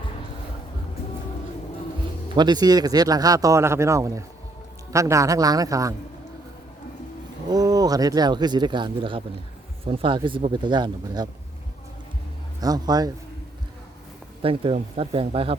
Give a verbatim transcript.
วันที่สี่เกษตรหลังคาต่อแล้วครับพี่น้องวันนี้ทั้งด่านทั้งล้างทั้งคางโอ้ขันเฮ็ดแล้วคือสีได้การอยู่แล้วครับวันนี้ฝนฟ้าคือสีโปรเปตย่านแบบนี้ครับเอาค่อยแต่งเติมตัดแปลงไปครับ